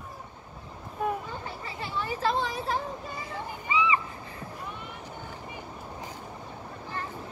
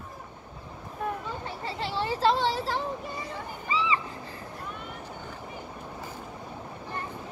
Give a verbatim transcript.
停停停！我要走，我要走。